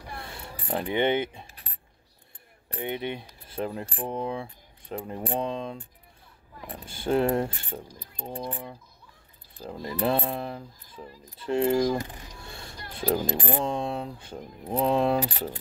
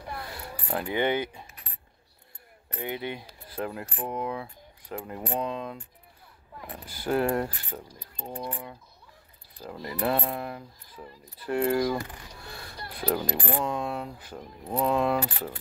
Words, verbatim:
ninety-eight, eighty, seventy-four, seventy-one, ninety-six, seventy-four, seventy-nine, seventy-two, seventy-one, seventy-one, seventy-one.